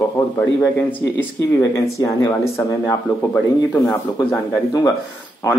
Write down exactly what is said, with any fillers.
बहुत बड़ी वैकेंसी है, इसकी भी वैकेंसी आने वाले समय में आप लोग को बढ़ेंगी तो मैं आप लोग को जानकारी दूंगा।